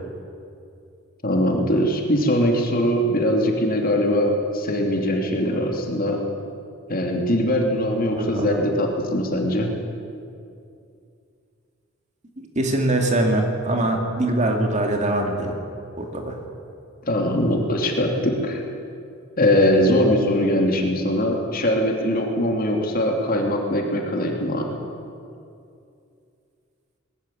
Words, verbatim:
Tamamdır. Bir sonraki soru birazcık yine galiba sevmeyeceğin şeyler arasında. Ee, Dilber dudağı mı yoksa zerde tatlısı mı sence? İkisini de sevmem ama Dilber Dudağ'la devam edelim burada da. Tamam, bunu da çıkarttık. Ee, zor bir soru geldi şimdi sana. Şerbetli lokma mı yoksa kaymaklı ekmek kadayıf mı?